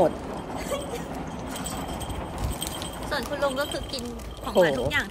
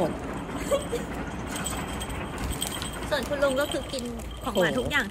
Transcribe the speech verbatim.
ส่วนคุณลุงก็คือกินของหวานทุกอย่าง